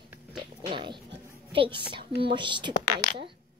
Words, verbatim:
Get my face moisturizer.